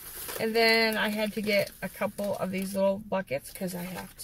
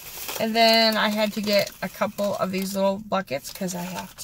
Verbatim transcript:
And then I had to get a couple of these little buckets because I have